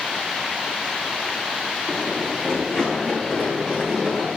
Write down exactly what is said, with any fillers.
(no speech)